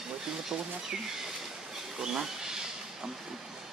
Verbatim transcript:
Masih betul mati. Pernah. Ampun.